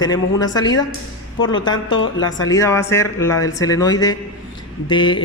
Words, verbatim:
tenemos una salida, por lo tanto la salida va a ser la del selenoide de